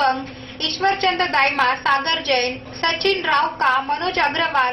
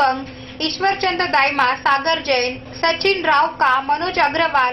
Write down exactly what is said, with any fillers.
ईश्वरचंद्र दाइमा, सागर जैन, सचिन राव का, मनोज अग्रवाल।